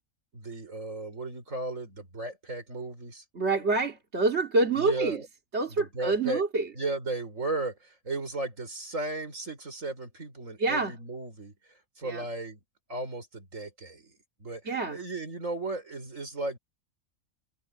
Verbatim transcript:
the uh, what do you call it? The Brat Pack movies. Right, right. Those were good Yeah, movies. Those the were Brat good Pack. movies. Yeah, they were. It was like the same six or seven people in Yeah. every movie for Yeah. like almost a decade. But Yeah. yeah, you know what? It's it's like